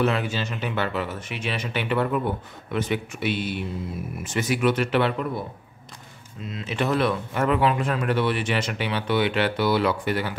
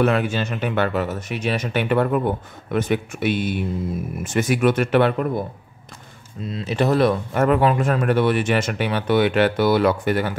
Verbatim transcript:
বললাম আর কি generation time বার করার কথা, সেই জেনারেশন টাইমটা বার করবো, তারপরে স্পেক্ট্র এই স্পেসিফিক গ্রোথ রেটটা বার করবো, এটা হলো। তারপর কনক্লুশন মেটে দেবো যে জেনারেশন টাইম এত, এটা এত, লক ফেজ এখান থেকে